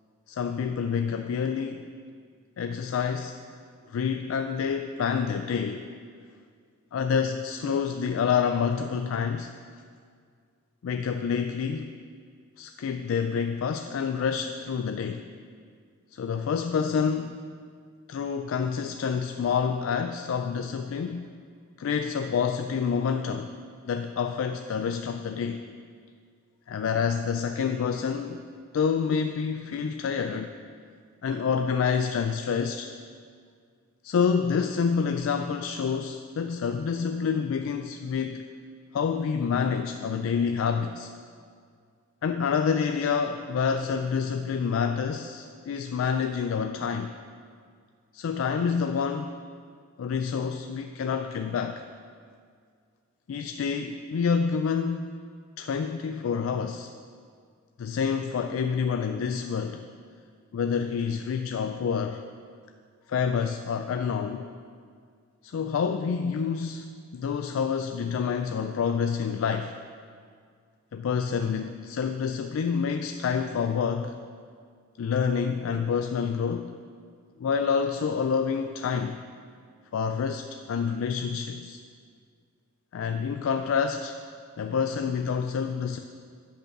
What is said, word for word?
Some people wake up early, exercise, read, and they plan their day. Others snooze the alarm multiple times, wake up lately, skip their breakfast, and rush through the day. So, the first person, through consistent small acts of discipline, creates a positive momentum that affects the rest of the day. And whereas the second person, though maybe feel tired, unorganized, and stressed. So, this simple example shows that self discipline begins with how we manage our daily habits. And another area where self discipline matters is managing our time. So, time is the one resource we cannot get back. Each day we are given twenty-four hours, the same for everyone in this world, whether he is rich or poor, famous or unknown. So, how we use those hours determines our progress in life. A person with self discipline makes time for work, learning, and personal growth, while also allowing time for rest and relationships. And in contrast, a person without self discipline